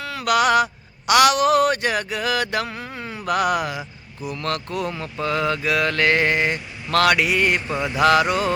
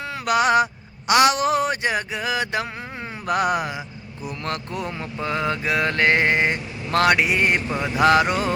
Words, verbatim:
આવો જગદંબા કુમકુમ પગલે માડી પધારો.